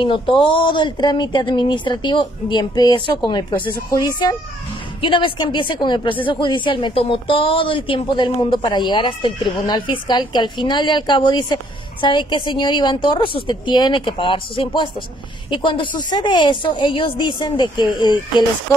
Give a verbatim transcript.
Todo el trámite administrativo y empiezo con el proceso judicial. Y una vez que empiece con el proceso judicial me tomo todo el tiempo del mundo para llegar hasta el tribunal fiscal, que al final y al cabo dice, ¿sabe qué, señor Iván Torres? Usted tiene que pagar sus impuestos. Y cuando sucede eso, ellos dicen de que, eh, que les